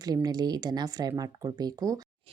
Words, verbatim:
ಫ್ಲೇಮ್ನಲ್ಲಿ ಇದನ್ನು ಫ್ರೈ ಮಾಡ್ಕೊಳ್ಬೇಕು.